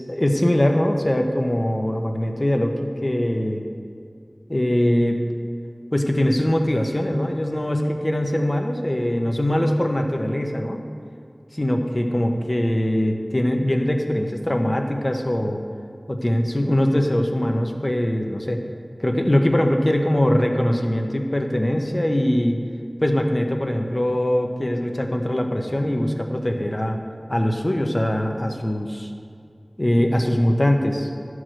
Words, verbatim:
Es similar, ¿no? O sea, como a Magneto y a Loki que, eh, pues que tiene sus motivaciones, ¿no? Ellos no es que quieran ser malos, eh, no son malos por naturaleza, ¿no? Sino que como que tienen, vienen de experiencias traumáticas o, o tienen su- unos deseos humanos, pues, no sé. Creo que Loki, por ejemplo, quiere como reconocimiento y pertenencia y pues Magneto, por ejemplo, quiere luchar contra la presión y busca proteger a, a los suyos, a, a sus, eh, a sus mutantes.